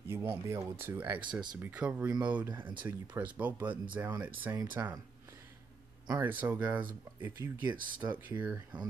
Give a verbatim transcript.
you won't be able to access the recovery mode until you press both buttons down at the same time. Alright, so guys, if you get stuck here on